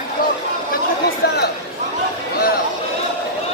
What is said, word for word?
Voilà.